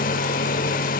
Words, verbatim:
(no speech)